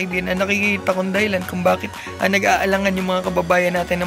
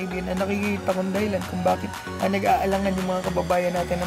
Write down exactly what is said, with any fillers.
Na nakikita kong dahilan kung bakit ah, nag-aalangan yung mga kababayan natin na